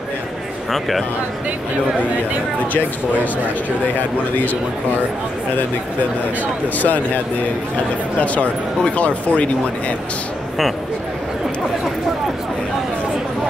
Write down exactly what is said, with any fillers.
Okay. Um, I know the uh, the Jegs boys last year. They had one of these in one car, and then the, then the, the son had the had the that's our what we call our four eighty-one X. Huh.